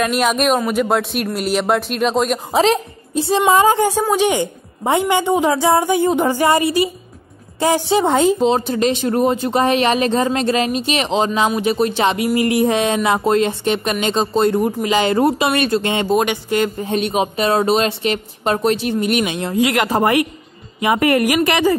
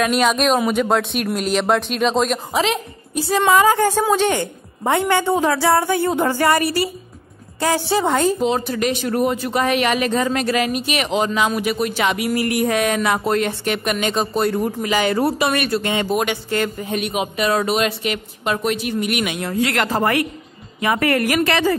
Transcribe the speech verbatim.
रानी आ गई और मुझे बर्ड सीड मिली है। बर्ड सीड का कोई, अरे इसे मारा कैसे मुझे भाई? मैं तो उधर जा रहा था, ये उधर से आ रही थी, कैसे भाई? फोर्थ डे शुरू हो चुका है याले घर में ग्रैनी के, और ना मुझे कोई चाबी मिली है, ना कोई एस्केप करने का कोई रूट मिला है। रूट तो मिल चुके हैं, बोट एस्केप, हेलीकॉप्टर और डोर एस्केप, पर कोई चीज मिली नहीं है। ये क्या था भाई? यहाँ पे एलियन कैद है।